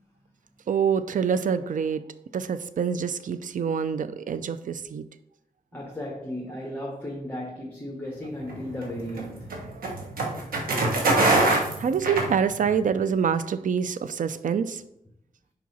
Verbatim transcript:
Oh, thrillers are great. The suspense just keeps you on the edge of your seat. Exactly. I love film that keeps you guessing until the very end. Have you seen Parasite? That was a masterpiece of suspense.